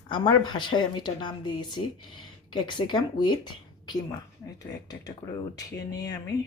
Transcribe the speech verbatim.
আমার ভাষায় আমি এটা নাম দিয়েছি ক্যাপসিকাম উইথ কিমা। এই তো একটা একটা করে উঠিয়ে নিয়ে আমি